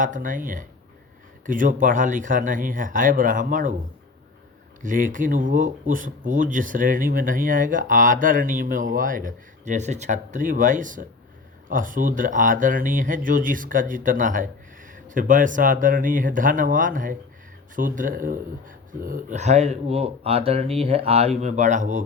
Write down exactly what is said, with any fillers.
बात नहीं है कि जो पढ़ा लिखा नहीं है, है ब्राह्मण वो, लेकिन वो उस पूज्य श्रेणी में नहीं आएगा, आदरणीय में वो आएगा। जैसे क्षत्रिय वैश्य और शूद्र आदरणीय है, जो जिसका जितना है। से वैश्य आदरणीय है, धनवान है, शूद्र है वो आदरणीय है, आयु में बड़ा वो